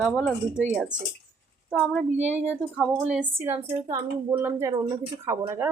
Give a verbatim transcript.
বলো দুটোই আছে। তো আমরা বিরিয়ানি যেহেতু খাবো বলে এসেছিলাম, সেহেতু আমি বললাম যে আর অন্য কিছু খাবো না, কারণ